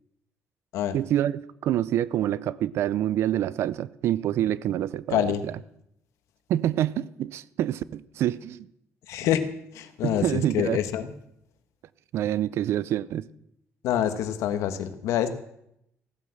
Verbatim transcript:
A ¿Qué ver, ciudad es conocida como la capital mundial de la salsa? Imposible que no la sepas. Cali. Ya. Sí, No, sí, es que ya. esa. No había ni que decir opciones. No, es que eso está muy fácil. Vea,